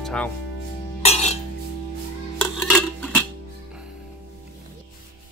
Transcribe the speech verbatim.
Xong.